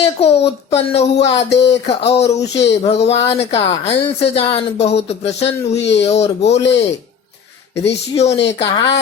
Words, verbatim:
को उत्पन्न हुआ देख और उसे भगवान का अंश जान बहुत प्रसन्न हुए और बोले, ऋषियों ने कहा,